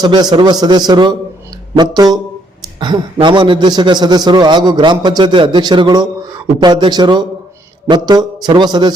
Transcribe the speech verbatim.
ಸಭೆಯ ಸರ್ವ ಸದಸ್ಯರು ಮತ್ತು ನಾಮನಿರ್ದೇಶಕ ಸದಸ್ಯರು ಹಾಗೂ ಗ್ರಾಮ ಪಂಚಾಯತಿ ಅಧ್ಯಕ್ಷರುಗಳು, ಉಪಾಧ್ಯಕ್ಷರು ಮತ್ತು ಸರ್ವ ಸದಸ್ಯರು